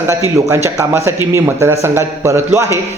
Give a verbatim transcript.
मतदारसंघातील लोकांच्या कामासाठी मी मतदारसंघात परतलो आहे